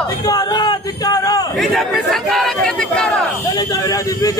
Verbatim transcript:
ಧಿಕ್ಕಾರ ಧಿಕ್ಕಾರ ಬಿಜೆಪಿ ಸರ್ಕಾರಕ್ಕೆ ಧಿಕ್ಕಾರ ದಲಿತ ವಿರೋಧಿ